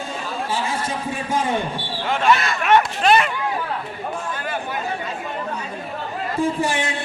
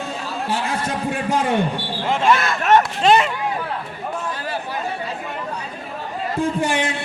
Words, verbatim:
আর আশরাফপুরের বারো two point